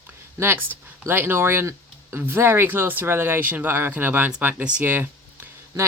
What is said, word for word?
Next, Leyton Orient, very close to relegation, but I reckon they'll bounce back this year.